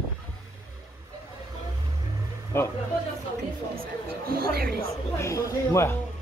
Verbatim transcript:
Oh. Oh, there it is. Well.